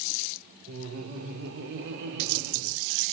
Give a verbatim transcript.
(no speech)